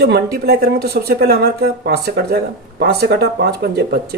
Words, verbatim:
तो मल्टीप्लाई करेंगे तो सबसे पहले हमारे पाँच से कट जाएगा, पाँच से कटा पाँच पंजे पच्चीस,